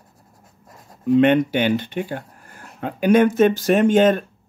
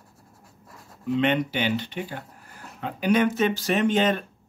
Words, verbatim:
Maintained, ठीक है। इनमें सेम ईयर